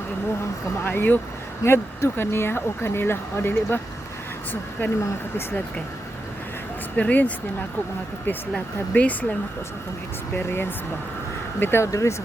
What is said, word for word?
Imuhang kamaayo ngadto kaniya o kanila o dili ba. So kani mga kapislat kay experience din ako mga kapislat, base lang ako sa akong experience ba bitaw diri sa